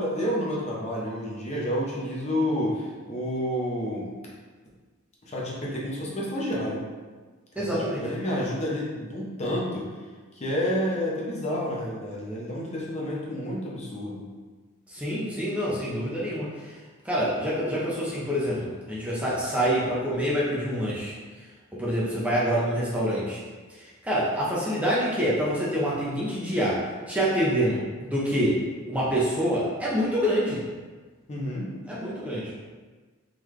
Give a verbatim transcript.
Eu, no meu trabalho, hoje em dia, já utilizo o o ChatGPT como se fosse meu estagiário. Entendeu? Exatamente. Ele me ajuda ali de um tanto que é até bizarro na realidade, né? Ele dá um direcionamento muito absurdo. Sim, sim, não, sem dúvida nenhuma. Cara, já, já pensou assim, por exemplo, a gente vai sa- sair para comer e vai pedir um lanche. Ou, por exemplo, você vai agora num restaurante. Cara, a facilidade que é para você ter um atendente de I A te atendendo do que uma pessoa é muito grande. Uhum. É muito grande.